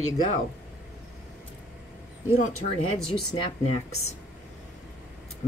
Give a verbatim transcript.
There you go. You don't turn heads, you snap necks.